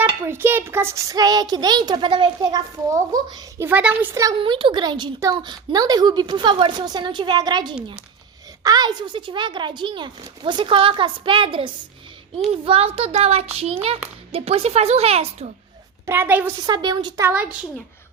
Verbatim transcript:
Sabe por quê? Porque se cair aqui dentro, a pedra vai pegar fogo e vai dar um estrago muito grande. Então, não derrube, por favor, se você não tiver a gradinha. Ah, e se você tiver a gradinha, você coloca as pedras em volta da latinha, depois você faz o resto. Pra daí você saber onde tá a latinha.